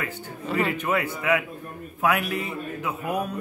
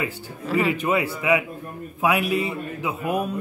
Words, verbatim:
We rejoiced that finally the home